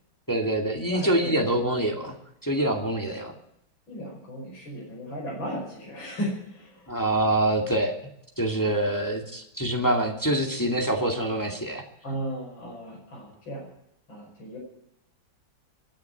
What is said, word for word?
对对对，一就一点多公里嘛，就一两公里的样子。一两公里十几分钟还有点慢了，其实。啊、对，就是就是慢慢就是骑那小破车慢慢骑。啊啊啊，这样啊，这个